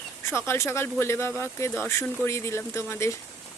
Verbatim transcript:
সকাল সকাল ভোলে বাবাকে দর্শন করিয়ে দিলাম তোমাদের।